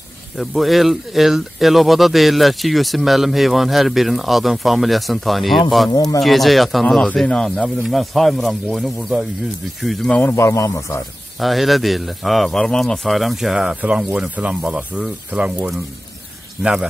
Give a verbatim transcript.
Bu el, el, el-obada deyirlər ki, Yusif müəllim heyvanın hər birinin adın, familiyasını tanıyır. Gecə yatanda da deyir. Anası ilə, nə bilim, mən saymıram qoyunu burada yüzdür, iki yüzdür, mən onu barmağımla sayırım. Hə, elə deyirlər. Hə, barmağımla sayıram ki, hə, filan qoyunun filan balası, filan qoyunun nəvəsi.